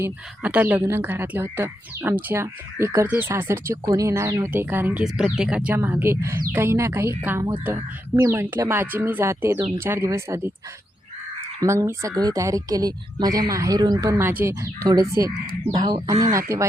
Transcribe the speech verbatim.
आता लग्न घरातलं होतं. आमच्या इकडचे सासरचे कोणी येणार नव्हते, कारण की प्रत्येकाच्या मागे काही ना काही काम होतं. मी म्हटलं माझी मी जाते दोन चार दिवस आधीच. मग मी सगळी तयारी केली. माझ्या माहेरून पण माझे थोडेसे भाऊ आणि नातेवाईक